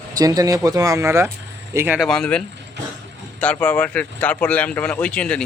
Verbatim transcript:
চেনটা নিয়ে প্রথমে আপনারা এইখানে একটা বাঁধবেন, তারপর আবার তারপর ল্যাম্পটা মানে ওই চেনটা নিয়ে